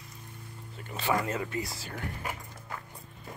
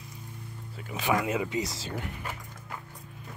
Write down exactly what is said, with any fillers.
So I can find the other pieces here.